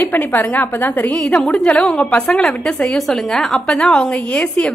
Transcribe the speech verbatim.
பண்ணி பாருங்க, அப்பதான் தெரியும். இதை முடிஞ்ச அளவு உங்க பசங்களை விட்டு செய்ய சொல்லுங்க. அப்பதான் அவங்க ஏசிய